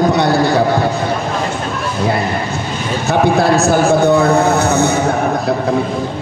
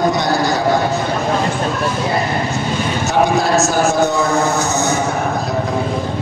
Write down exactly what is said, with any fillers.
Pangalan ko. Ayan. Kapitan Salvador.